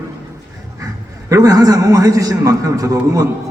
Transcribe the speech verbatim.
여러분이 항상 응원해 주시는 만큼 저도 응원